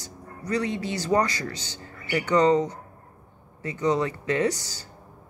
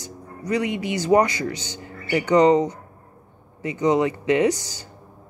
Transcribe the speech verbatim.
really these washers that go, they go like this,